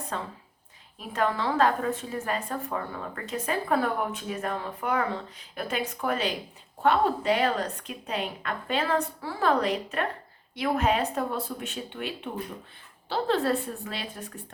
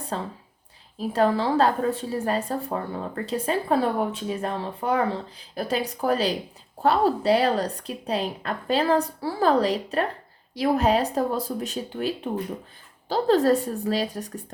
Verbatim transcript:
ação. Então, não dá para utilizar essa fórmula, porque sempre quando eu vou utilizar uma fórmula, eu tenho que escolher qual delas que tem apenas uma letra e o resto eu vou substituir tudo. Todas essas letras que estão